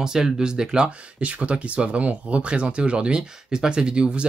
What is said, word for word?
de ce deck là et je suis content qu'il soit vraiment représenté aujourd'hui. J'espère que cette vidéo vous a